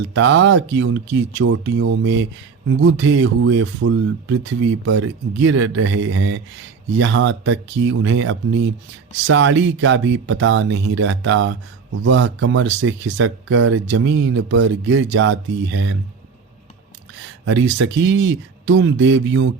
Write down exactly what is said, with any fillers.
कि उनकी चोटियों में गुंथे हुए फूल पृथ्वी पर गिर रहे हैं। यहाँ तक कि उन्हें अपनी साड़ी का भी पता नहीं रहता, वह कमर से खिसक कर जमीन पर गिर जाती है। अरे सखी, तुम देवियों